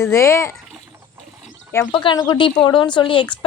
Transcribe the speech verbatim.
இது எப்போ கண்ணுக்குட்டி போடும்னு சொல்லி எக்ஸ்பெக்ட்